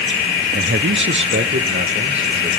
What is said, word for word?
And have you suspected nothing?